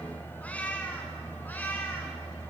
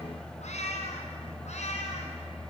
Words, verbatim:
(no speech)